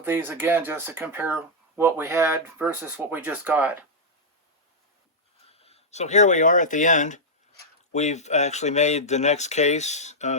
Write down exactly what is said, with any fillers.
these again just to compare what we had versus what we just got. So here we are at the end. We've actually made the next case uh,